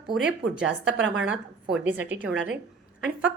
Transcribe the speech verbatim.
पुरेपूर जास्त प्रमाणात फोडणीसाठी ठेवणार आहे आणि फक्त